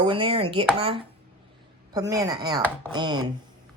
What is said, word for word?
Go in there and get my pimento out and